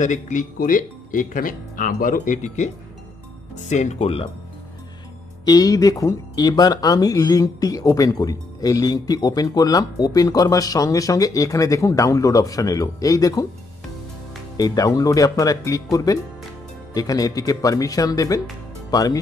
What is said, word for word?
Click করে এখানে আবারও এটিকে সেন্ড করলাম। এই দেখুন এবার আমি লিঙ্কটি ওপেন করি। এই লিঙ্কটি ওপেন করলাম। ওপেন করবার সঙ্গে সঙ্গে এখানে দেখুন ডাউনলোড অপশন এলো। এই দেখুন এই ডাউনলোডে আপনারা ক্লিক করবেন, এখানে এটিকে পারমিশন দেবেন। পারমিশন